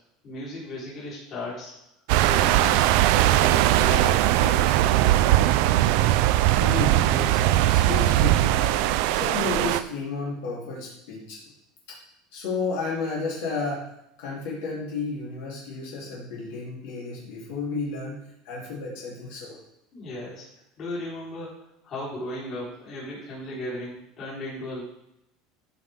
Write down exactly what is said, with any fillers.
Music basically starts So I'm just being on perfect speech. So I'm uh, just uh, confident the universe gives us a built-in playlist before we learn alphabets. I think so. Yes. Do you remember how growing up every family gathering turned into a